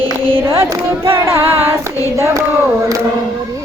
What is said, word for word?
વીર જૂઠડા સિદ્ધ બોલો.